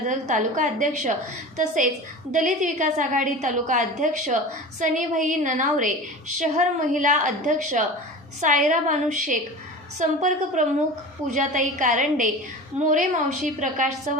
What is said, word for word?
तालुका अध्यक्ष तसेच दलित विकास आघाडी तालुका अध्यक्ष सनीभाई ननावरे, शहर महिला अध्यक्ष सायरा बानू शेख, संपर्क प्रमुख पूजाताई कारंडे, मोरे मावशी, प्रकाश चव्हाण